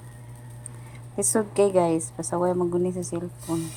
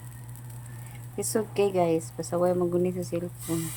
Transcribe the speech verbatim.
Isod kay guys, pasaway maguni sa cellphone.